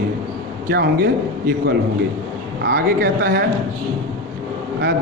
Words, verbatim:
क्या होंगे, इक्वल होंगे। आगे कहता है